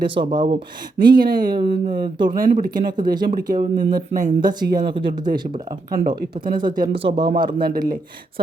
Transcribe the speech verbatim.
സ്വഭാവം, നീ ഇങ്ങനെ തൊടുന്നതിന് പിടിക്കാനൊക്കെ ദേഷ്യം പിടിക്കാൻ നിന്നിട്ടുണ്ടെങ്കിൽ എന്താ ചെയ്യാന്നൊക്കെ ചൊല്ലിട്ട് ദേഷ്യപ്പെടുക. കണ്ടോ ഇപ്പോൾ തന്നെ സത്യേട്ടൻ്റെ സ്വഭാവം മാറുന്നുണ്ടല്ലേ.